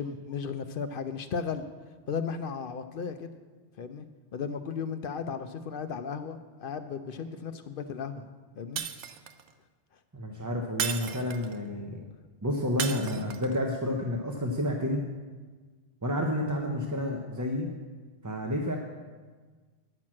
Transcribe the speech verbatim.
نشغل نفسنا بحاجه، نشتغل بدل ما احنا عواطليه كده، فاهمني؟ بدل ما كل يوم انت قاعد على الرصيف وانا قاعد على القهوه، قاعد بشد في نفس كوبايه القهوه، فاهمني؟ انا مش عارف والله، انا فعلا يعني بص والله انا بجد عايز اشكرك انك اصلا سمعتني، وانا عارف ان انت عندك مشكله زيي، فنفع